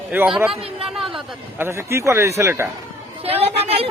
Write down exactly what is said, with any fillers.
এই অপরাধ আচ্ছা সে কি করে এই ছেলেটা?